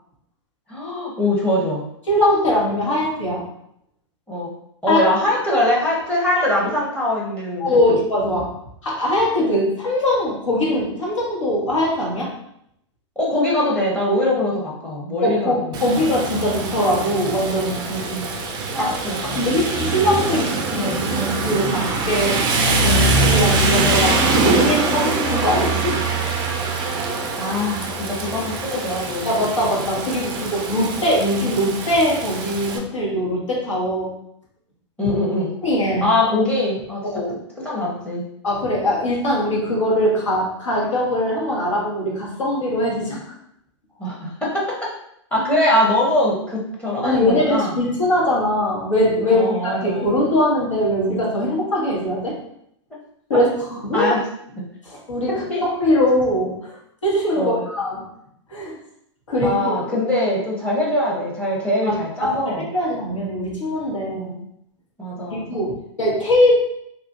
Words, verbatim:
오, 좋아, 좋아. 신라 호텔 아니면 하얏트야. 어, 어, 야, 하얏트, 하얏트 갈래? 하얏트, 하얏트 남산타워 있는 오, 그쪽. 좋아, 좋아. 하, 하얏트 그 삼성, 거기는 삼성도 하얏트 아니야? 어, 거기 가도 돼. 난 오히려 거기가 더 가까워. 어, 멀리 거, 가도. 거기가 진짜 좋더라고. 완전 그, 아, 아, 근데 이- 신라 호텔 있으면 그 밖에 전시랑 이런 거랑 되게 서비스가 없지? 아, 진짜 그거 한번 꼭 아, 가야지. 맞다, 맞다. 그리고 그거 롯데, 여기 롯데 거기 호텔도 롯데타워 응, 응, 응. 에 아, 거기. 아, 진짜 끝, 끝장났지. 아, 그래. 아, 일단 우리 그거를 가, 가격을 한번 알아보고 우리 가성비로 해주자. 아, 그래. 아, 너무 급 아니, 결혼하는 왜냐면 거니까. 질투나잖아. 왜, 왜 우리가 어, 이렇게 맞아. 결혼도 하는데 왜 우리가 더 행복하게 해줘야 돼? 그래서 아, 우리 가성비로 해주는 거야. 어. 그리고, 아, 근데 좀 잘 해줘야 돼. 잘 계획을 아, 잘 아, 그래, 짜서. 해줘야지, 당연히. 우리 친구인데. 맞아, 맞아. 그리고, 야, 케이크